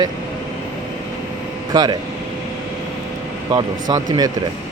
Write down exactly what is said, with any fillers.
kare. Pardon, santimetre.